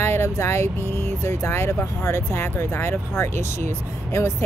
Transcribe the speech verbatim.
died of diabetes or died of a heart attack or died of heart issues and was